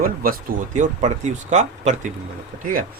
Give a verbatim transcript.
वस्तु होती है और पड़ती उसका प्रतिबिंब होता है। ठीक है,